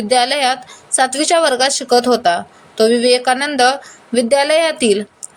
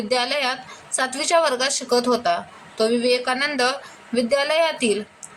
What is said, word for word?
विद्यालयात सातवीच्या वर्गात शिकत होता. तो विवेकानंद विद्यालयातील